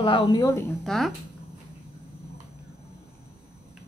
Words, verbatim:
Lá o miolinho, tá?